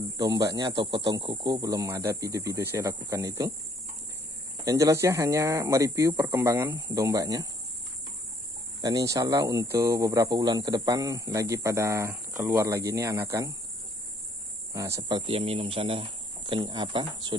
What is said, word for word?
dombanya atau potong kuku, belum ada video-video saya lakukan itu. Yang jelasnya hanya mereview perkembangan dombanya. Dan insya Allah untuk beberapa bulan ke depan lagi pada keluar lagi nih anakan. Nah, seperti yang minum sana, apa, sudah